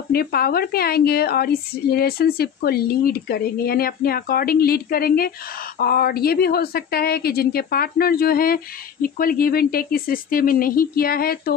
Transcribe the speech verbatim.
अपने पावर पे आएंगे और इस रिलेशनशिप को लीड करेंगे, यानी अपने अकॉर्डिंग लीड करेंगे। और ये भी हो सकता है कि जिनके पार्टनर जो है इक्वल गिव एंड टेक इस रिश्ते में नहीं किया है, तो